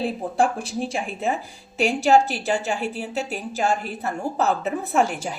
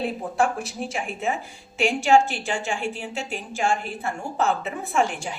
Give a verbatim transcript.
ਲਈ ਬਹੁਤਾ ਕੁਝ ਨਹੀਂ ਚਾਹੀਦਾ, ਤਿੰਨ ਚਾਰ ਚੀਜ਼ਾਂ ਚਾਹੀਦੀਆਂ ਤੇ ਤਿੰਨ ਚਾਰ ਹੀ ਸਾਨੂੰ ਪਾਊਡਰ ਮਸਾਲੇ ਚਾਹੀਦੇ।